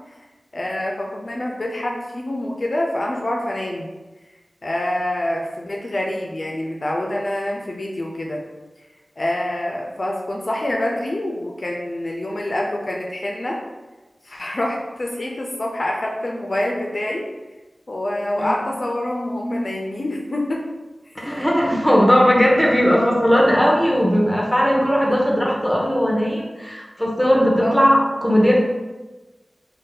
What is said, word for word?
آآ فكنا هنا في بيت حد فيهم وكده، فأنا مش باعرف أنام، آآ في بيت غريب يعني متعودة إن أنا أنام في بيتي وكده. آآ فكنت صاحية بدري وكان اليوم اللي قبله كانت حنة، فرُحت صحيت الصبح أخدت الموبايل بتاعي و وقعدت إمم. أصورهم وهُم نايمين. الموضوع بجد بيبقى فصلان أوي، وبيبقى فعلًا كل واحد واخد راحته أوي وهو نايم، فالصور بالضبط. بتطلع كوميدية